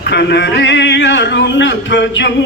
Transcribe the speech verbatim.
కనరే అరుణ ధ్వజం